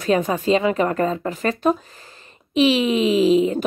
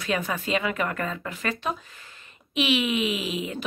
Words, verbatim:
confianza ciega en que va a quedar perfecto. Y entonces